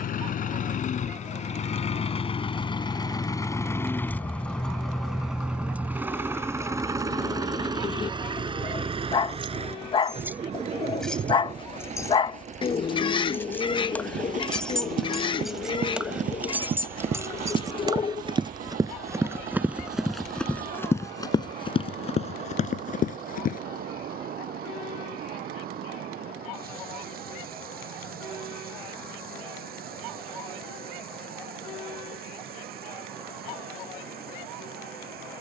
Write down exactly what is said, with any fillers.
(no speech)